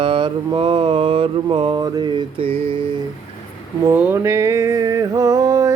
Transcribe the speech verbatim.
আর মর মরেতে মনে হয়